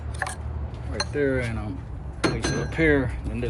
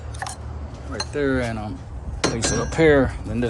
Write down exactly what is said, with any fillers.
right there, and um, place it up here. Then this